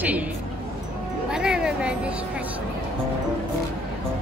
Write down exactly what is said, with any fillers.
バナナの味しかしない。